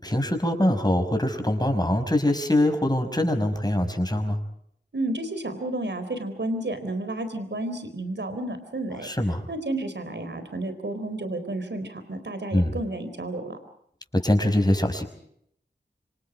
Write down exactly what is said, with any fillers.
平时多问候或者主动帮忙，这些细微互动真的能培养情商吗？嗯，这些小互动呀非常关键，能拉近关系，营造温暖氛围。是吗？那坚持下来呀，团队沟通就会更顺畅，那大家也嗯，更愿意交流了。那坚持这些小习